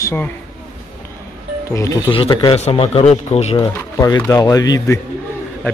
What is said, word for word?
Тоже тут уже такая сама коробка уже повидала виды.